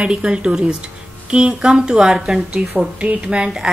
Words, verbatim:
medical tourists come to our country for treatment